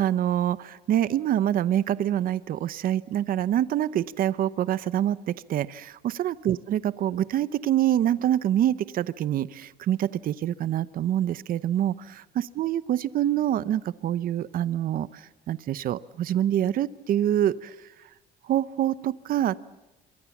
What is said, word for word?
あの、ね、今はまだ明確ではないとおっしゃいながら、なんとなく行きたい方向が定まってきて、おそらくそれがこう具体的になんとなく見えてきた時に、組み立てていけるかなと思うんですけれども、ま、そういうご自分のなんかこういうあの、なんて言うんでしょう、ご自分でやるっていう方法とか